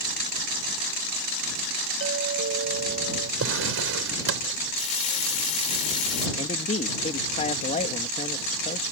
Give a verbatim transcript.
And indeed, Katie's try out the light when the camera's close.